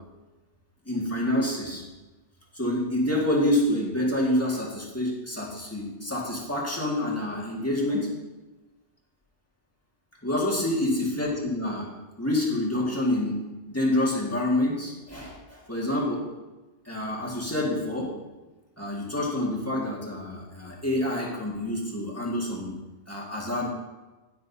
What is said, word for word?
in finances. So it therefore leads to a better user satisfa- satisfi- satisfaction and uh, engagement. We also see its effect in uh, risk reduction in dangerous environments. For example, uh, as you said before, uh, you touched on the fact that uh, uh, A I can be used to handle some uh, hazard